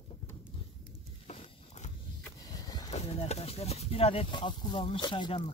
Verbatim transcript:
Evet arkadaşlar, bir adet az kullanılmış çaydanlık.